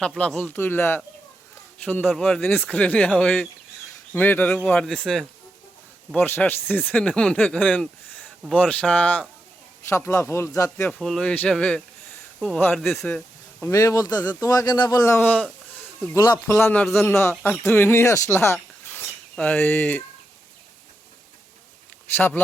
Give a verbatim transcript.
শাপলা ফুল তুইলা সুন্দর পরের দিন স্কুলে নেওয়া ওই মেয়েটার উপহার দিছে। বর্ষার সিজনে মনে করেন বর্ষা শাপলা ফুল জাতীয় ফুল ওই হিসাবে উপহার দিছে। মেয়ে বলতেছে তোমাকে না বললাম গোলাপ ফুল আনার জন্য, আর তুমি নিয়ে আসলা এই শাপলা